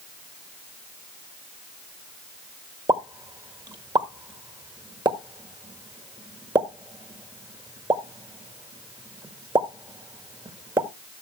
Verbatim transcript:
(no speech)